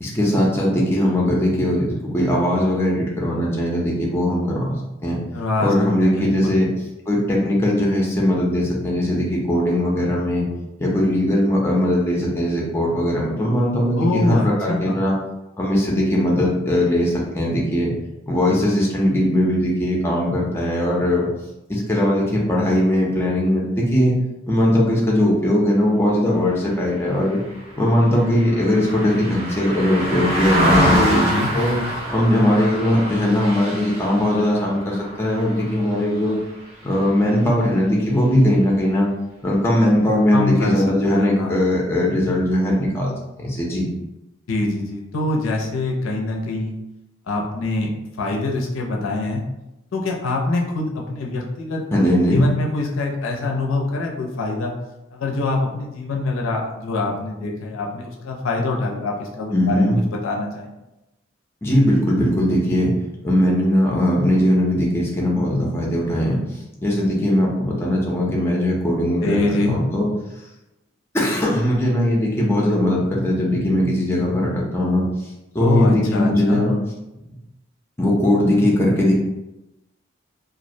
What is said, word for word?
इसके साथ-साथ देखिए हम अगर देखिए इसको कोई आवाज़ वगैरह एडिट करवाना चाहें तो देखिए वो हम करवा सकते हैं। करवा और हम सकते हैं, देखिए बिल्कुल। जैसे कोई टेक्निकल जो है इससे मदद ले सकते हैं, जैसे देखिए कोडिंग वगैरह में या कोई लीगल म अ, मदद ले सकते हैं जैसे कोर्ट वगैरह में। तो मैं मानता हूँ कि देखिए हर ओह! प्रकार के अच्छा। ना हम इससे देखिए मदद अ, ले सकते हैं। देखिए वॉइस असिस्टेंट के में भी देखिए ये काम करता है, और इसके अलावा देखिए पढ़ाई में, प्लानिंग में देखिए मैं मानता हूँ कि इसका जो उपयोग है ना वो बहुत ज़्यादा वर्सेटाइल है, और मैं मानता हूँ कि अगर इसको देखिए ढंग से अगर उपयोग किया जाए ना देखिए तो हम हमारे ना जो है ना हमारा देखिए काम बहुत ज़्यादा आसान कर सकता है, और देखिए हमारे जो अ, मैन पावर है ना देखिए वो भी कहीं न कहीं ना अ, कम मैन पावर में हम कम देखिए कर ज़्यादा जो सकता है, है ना एक बिल्कुल। अ अ, रिज़ल्ट जो है निकाल सकते हैं इससे। जी। जी, जी, जी। तो जैसे कहीं न कहीं आपने फ़ायदे तो इसके बताए हैं, तो क्या आपने खुद अपने व्यक्तिगत हाँ जी, हाँ जी। जीवन में कोई इसका एक ऐसा अनुभव करा है, कोई फ़ायदा? अगर जो आप अपने जीवन में अगर आ जो आपने देखा है, आपने उसका फ़ायदा उठाकर आप इसका कुछ हुँ, बारे में हुँ। कुछ बताना चाहें? जी, बिल्कुल, बिल्कुल। देखिए मैंने ना अ, अपने जीवन में भी देखिए इसके ना बहुत ज़्यादा फ़ायदे उठाए हैं। जैसे देखिए मैं आपको बताना चाहूँगा कि मैं जो है कोडिंग वगैरह जी, जी। करता हूँ, तो मुझे ना ये देखिए बहुत ज़्यादा मदद करता है जब देखिए मैं किसी जगह पर अटकता हूँ ना, तो ये ओह! देखिए अच्छा, मुझे जो अच्छा। है ना वो कोड देखिए करके दि